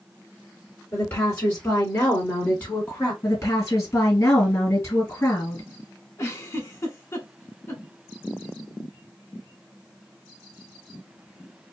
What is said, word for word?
For the passers-by now amounted to a crowd. For the passers-by now amounted to a crowd.